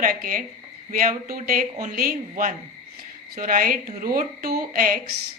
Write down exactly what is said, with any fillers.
bracket we have to take only one. So write root two x